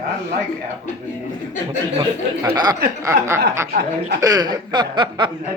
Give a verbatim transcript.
I like apples.